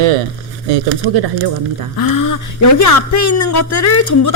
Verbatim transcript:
네, 좀 소개를 하려고 합니다. 아, 여기 앞에 있는 것들을 전부 다